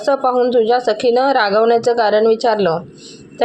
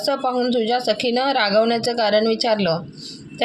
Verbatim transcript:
असं पाहून तुझ्या सखीनं राघवण्याचं कारण विचारलं.